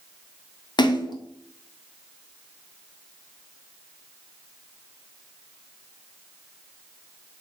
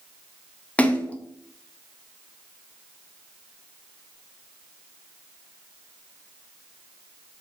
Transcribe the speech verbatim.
(no speech)